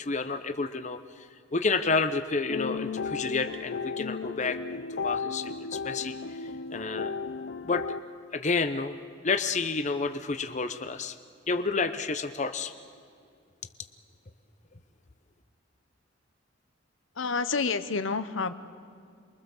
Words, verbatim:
we are not able to know. We cannot travel into the fu- you know into the future yet, and we cannot go back into the past. It's, it's messy, uh, but again, no. Let's see, you know, what the future holds for us. Yeah, would you like to share some thoughts? Uh, so yes, you know, uh,